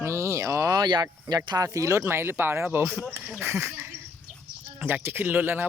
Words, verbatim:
นี่อ๋ออยากอยากทาสีรถใหม่หรือเปล่านะครับผม อยากจะขึ้นรถแล้วนะครับ